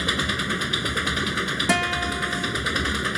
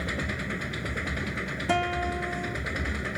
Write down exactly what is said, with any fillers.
(no speech)